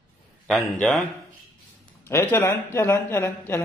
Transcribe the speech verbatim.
Ganja. Eh jalan, jalan, jalan, jalan.